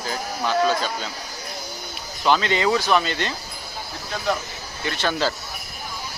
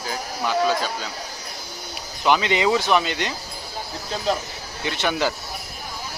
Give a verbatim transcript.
మాటలో చెప్పలేం. స్వామిది ఏ ఊరు స్వామి? ఇది తిరుచందర్. తిరుచందర్